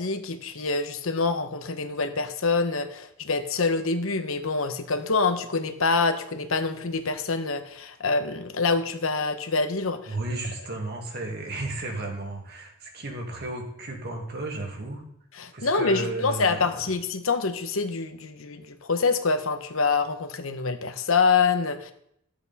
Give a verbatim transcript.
et puis justement rencontrer des nouvelles personnes. Je vais être seule au début, mais bon, c'est comme toi, hein, tu connais pas, tu connais pas non plus des personnes euh, là où tu vas, tu vas vivre. Oui, justement, c'est c'est vraiment ce qui me préoccupe un peu, j'avoue, parce Non, mais justement, c'est la que partie excitante, tu sais, du, du, du, du process, quoi. Enfin, tu vas rencontrer des nouvelles personnes,